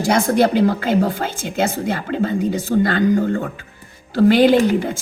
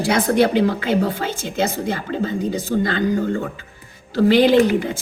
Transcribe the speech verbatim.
જ્યાં સુધી આપણી મકાઈ બફાય છે ત્યાં સુધી આપણે બાંધી લઈશું નાનનો લોટ. તો મેં લઈ લીધા છે